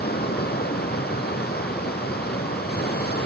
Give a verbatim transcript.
(no speech)